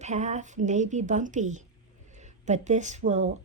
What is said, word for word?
path may be bumpy, but this will